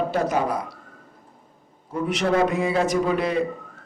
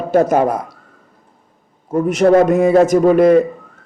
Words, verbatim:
তারা কবি সভা ভেঙে গেছে বলে